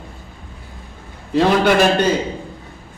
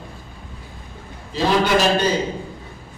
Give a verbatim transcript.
ఏమంటాడంటే